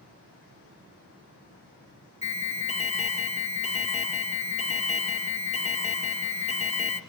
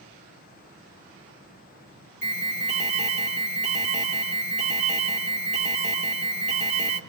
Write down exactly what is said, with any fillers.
(no speech)